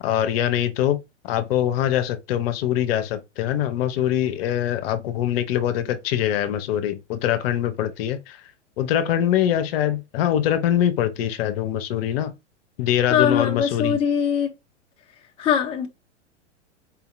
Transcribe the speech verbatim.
और या नहीं तो आप वहाँ जा सकते हो, मसूरी जा सकते हो ना। मसूरी अ, आपको घूमने के लिए बहुत एक अच्छी जगह है मसूरी, उत्तराखंड में पड़ती है। उत्तराखंड में या शायद, हाँ उत्तराखंड में ही पड़ती है शायद वो मसूरी ना, हाँ देहरादून हाँ और मसूरी। मसूरी। हाँ